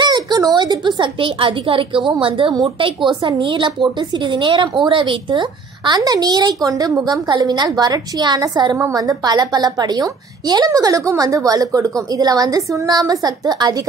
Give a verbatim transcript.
குடலுக்கு நோய் எதிர்ப்பு சக்தியை அதிகரிக்கவும் வந்து முட்டைக்கோசை நீரில் போட்டு சிறிது நேரம் ஊற வைத்து அந்த நீரை கொண்டு முகம் கழுவினால் வறட்சியான சருமம் வந்து பல பல படையும், எலும்புகளுக்கும் வந்து வலு கொடுக்கும். இதில் வந்து சுண்ணாம்பு சத்து அதிக